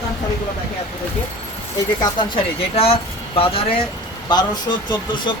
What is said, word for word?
কাতান শাড়িগুলো দেখে আপনাদেরকে, এই যে কাতান শাড়ি যেটা বাজারে বারোশো চোদ্দোশো